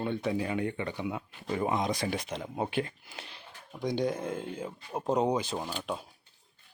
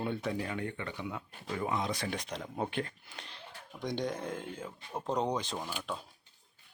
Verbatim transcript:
ടൗണിൽ തന്നെയാണ് ഈ കിടക്കുന്ന ഒരു ആറ് സെൻറ്റ് സ്ഥലം. ഓക്കെ, അപ്പോൾ ഇതിൻ്റെ പുറകു വശമാണ് കേട്ടോ.